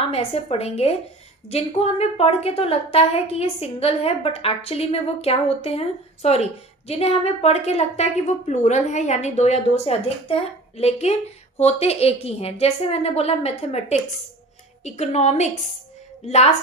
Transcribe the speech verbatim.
नाम ऐसे पढ़ेंगे जिनको हमें पढ़ के तो लगता है कि ये सिंगल है, बट एक्चुअली में वो क्या होते हैं, सॉरी जिन्हें हमें पढ़ के लगता है कि वो प्लूरल है, यानी दो या दो से अधिक है, लेकिन होते एक ही हैं। जैसे मैंने बोला मैथमेटिक्स, इकोनॉमिक्स, लास्ट